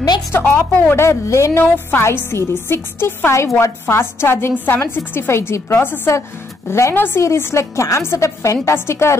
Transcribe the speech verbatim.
Next, Oppo oda Reno five series sixty-five watt fast charging seven sixty-five G processor. Reno series la cam setup fantastic ah